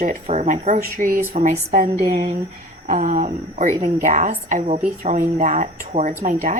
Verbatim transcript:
it for my groceries, for my spending, um, or even gas, I will be throwing that towards my debt.